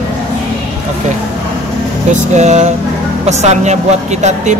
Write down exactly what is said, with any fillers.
Oke. Okay. Terus uh, pesannya buat kita tim